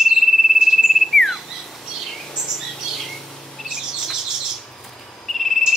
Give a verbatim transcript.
(no speech)